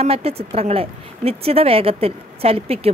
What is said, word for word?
മറ്റ് ചിത്രങ്ങളെ നിശ്ചിത വേഗത്തിൽ ചലിപ്പിക്കും.